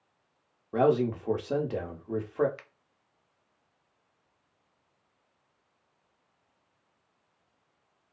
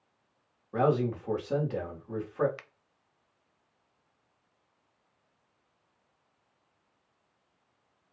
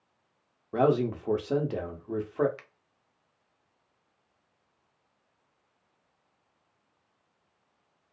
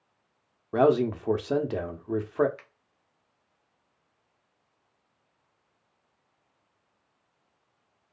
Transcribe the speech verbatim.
Rousing before sundown, refresh.